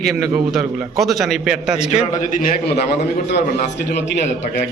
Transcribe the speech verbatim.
কেমনে কবুতরগুলা কত চান এই পেয়ারটা আজকে? যদি নেয় কোনো দামাদামি করতে পারবেন না, আজকের জন্য তিন হাজার টাকা।